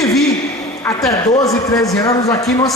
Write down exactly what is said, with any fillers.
Vivi até doze, treze anos aqui numa